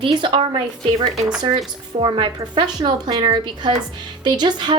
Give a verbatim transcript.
These are my favorite inserts for my professional planner because they just have